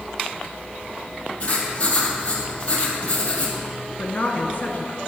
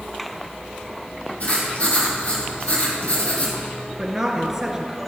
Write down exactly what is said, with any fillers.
But not in such a